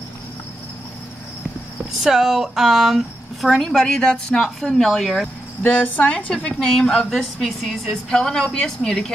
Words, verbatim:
So, um, for anybody that's not familiar, the scientific name of this species is Pelinopus muticus.